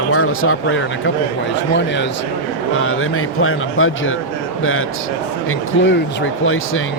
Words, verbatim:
A wireless operator in a couple of ways. One is uh, they may plan a budget that includes replacing